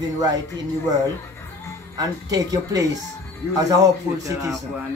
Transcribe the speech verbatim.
right in the world and take your place you as a hopeful citizen.